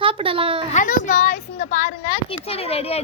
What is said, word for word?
சாப்பிடலாம். Hello guys, இங்க பாருங்க கிச்சடி ரெடி ஆயிடுச்சு.